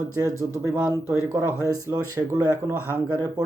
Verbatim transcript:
যে যুদ্ধবিমান তৈরি করা হয়েছিল সেগুলো এখনো হাঙ্গারে